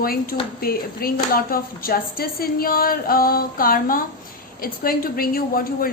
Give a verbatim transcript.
going to be, bring a lot of justice in your uh, karma. It's going to bring you what you were